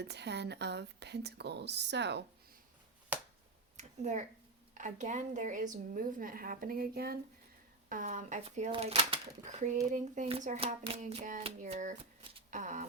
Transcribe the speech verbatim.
the Ten of Pentacles. So there again, there is movement happening again. Um, I feel like creating things are happening again. You're um,